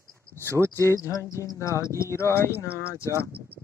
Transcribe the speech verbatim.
सोचे झैं जिंदगी रही ना जा।